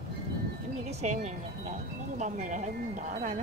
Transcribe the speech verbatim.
giống như cái sen này nè, đó, nó cái bông này là phải bỏ ra nó